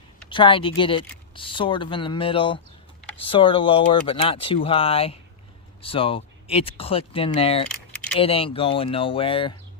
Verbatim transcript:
tried to get it sort of in the middle, sort of lower, but not too high. So it's clicked in there. It ain't going nowhere.